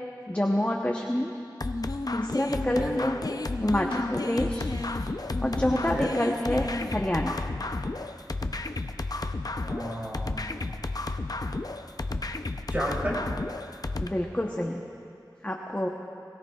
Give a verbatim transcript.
जम्मू और कश्मीर, तीसरा विकल्प है हिमाचल प्रदेश और चौथा विकल्प है हरियाणा। झारखंड बिल्कुल सही। आपको